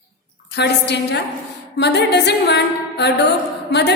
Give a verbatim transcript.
Third stanza. Mother doesn't want a dog. Mother